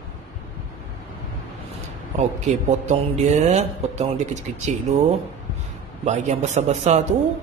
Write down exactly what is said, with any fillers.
Okey, potong dia, potong dia kecil-kecil dulu. Bahagian besar-besar tu